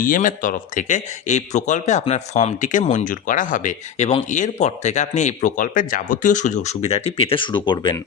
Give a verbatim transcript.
DM এর তরফ থেকে এই প্রকল্পে আপনার ফর্মটিকে মঞ্জুর করা হবে এবং এরপর থেকে আপনি এই প্রকল্পের যাবতীয় সুযোগ সুবিধাটি পেতে শুরু করবেন।